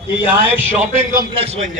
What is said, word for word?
कि यहाँ एक शॉपिंग कॉम्प्लेक्स बन जाए।